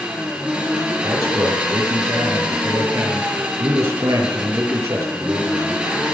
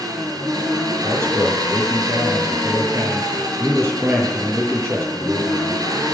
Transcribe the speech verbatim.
That's good. Working time before time. We were spraying. Can I get your check?